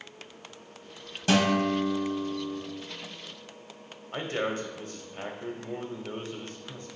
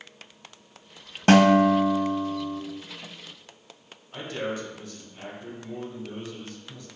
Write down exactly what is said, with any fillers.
I doubt it was accurate more than those of his